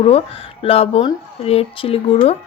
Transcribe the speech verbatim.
গুঁড়ো, লবণ, red chilli গুঁড়ো,